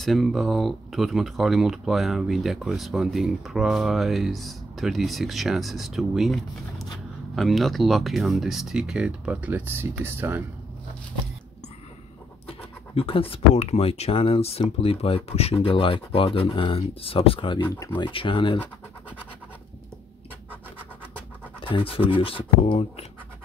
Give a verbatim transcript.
symbol, total Carly multiplier, and win the corresponding prize. thirty-six chances to win. I'm not lucky on this ticket, but let's see this time. You can support my channel simply by pushing the like button and subscribing to my channel. Thanks for your support.